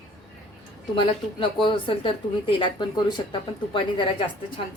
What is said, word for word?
तुम्हाला तूप नको असेल तर तुम्ही तेलात पण करू शकता, पण तुपाने जरा जास्त छान